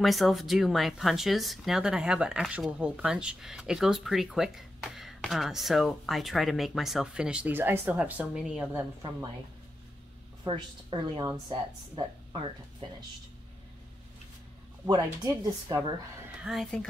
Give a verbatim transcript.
myself do my punches. Now that I have an actual hole punch, it goes pretty quick. Uh, so I try to make myself finish these. I still have so many of them from my first early on sets that aren't finished. What I did discover, I think